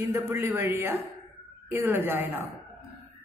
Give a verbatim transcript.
இந்த புள்ளி வழியாக இதில் ஜாயின் ஆகும்.